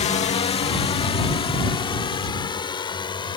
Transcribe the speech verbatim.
(no speech)